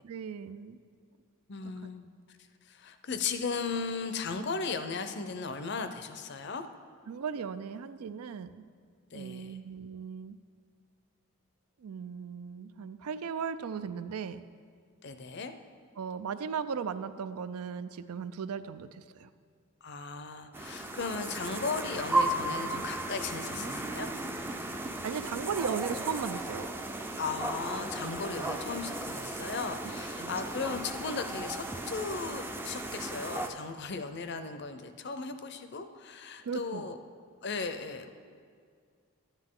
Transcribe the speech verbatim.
네. 약간 음. 근데 지금 장거리 연애하신 지는 얼마나 되셨어요? 장거리 연애한 지는 네. 음 음 한 팔 개월 정도 됐는데 네네. 어 마지막으로 만났던 거는 지금 한 두 달 정도 됐어요. 아. 그러면 장거리 연애 전에는 좀 가까이 지냈었었나요? 아니요. 장거리 연애로 처음 만났어요. 아 장거리 연애 처음 시작하셨어요? 아 그럼 두 분 다 되게 서투셨겠어요. 장거리 연애라는 걸 인제 처음 해 보시고 그렇죠. 또 예예.